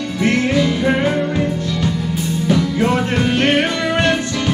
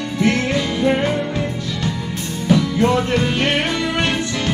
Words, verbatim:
Be encouraged. Your deliverance